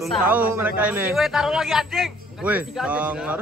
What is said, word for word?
Belum tahu mereka ini. Woi, taruh lagi anjing. Woi,